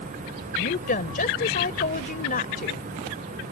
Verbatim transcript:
You've done just as I told you not to.